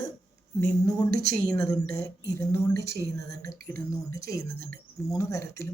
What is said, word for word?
നിന്നുകൊണ്ട് ചെയ്യുന്നതുണ്ട്, ഇരുന്നുകൊണ്ട് ചെയ്യുന്നതുണ്ട്, കിടന്നുകൊണ്ട് ചെയ്യുന്നതുണ്ട്. മൂന്ന് തരത്തിലും